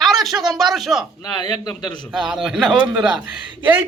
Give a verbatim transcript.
আরো একশো কম বারোশো না একদম তেরোশো আর হয় না বন্ধুরা এই